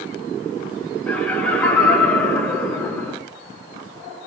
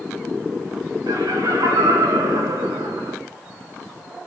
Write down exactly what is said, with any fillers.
(no speech)